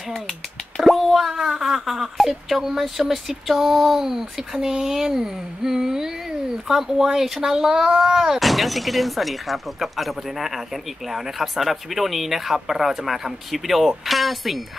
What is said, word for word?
ให้รัวสิบจงมันสมัยสิบจงสิบคะแนนความอวยชนะเลิศยังซิกเกอร์สวัสดีครับพบกับอาร์โตปาเตน่าอาร์กันอีกแล้วนะครับสำหรับคลิปวิดีโอนี้นะครับเราจะมาทำคลิปวิดีโอห้าสิ่ง